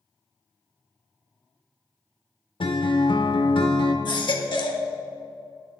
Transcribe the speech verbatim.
(no speech)